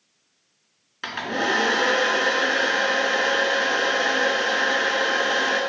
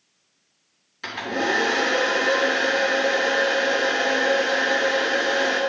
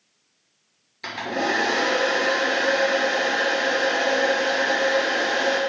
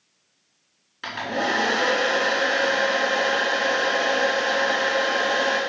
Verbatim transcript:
(no speech)